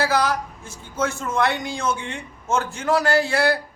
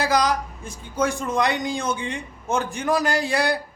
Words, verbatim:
इसकी कोई सुनवाई नहीं होगी और जिन्होंने ये